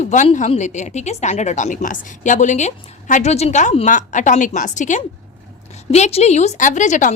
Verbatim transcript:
One हम लेते हैं, ठीक है, स्टैंडर्ड एटॉमिक मास, या बोलेंगे हाइड्रोजन का एटॉमिक मास, ठीक है। We actually use average atomic